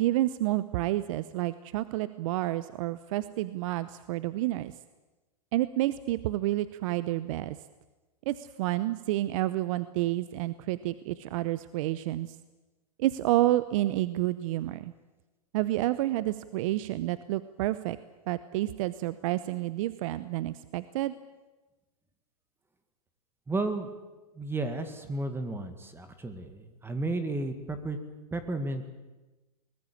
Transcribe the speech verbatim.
Even small prizes like chocolate bars or festive mugs for the winners. And it makes people really try their best. It's fun seeing everyone taste and critique each other's creations. It's all in a good humor. Have you ever had a creation that looked perfect but tasted surprisingly different than expected? Well, yes, more than once actually. I made a pepper, peppermint